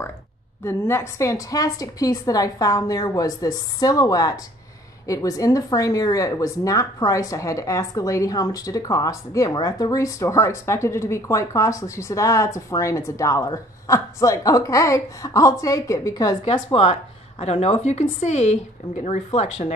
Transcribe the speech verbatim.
The next fantastic piece that I found there was this silhouette. It was in the frame area. It was not priced. I had to ask the lady how much did it cost. Again, we're at the Restore. I expected it to be quite costly. She said, ah, it's a frame. It's a dollar. I was like, okay, I'll take it, because guess what? I don't know if you can see. I'm getting a reflection there.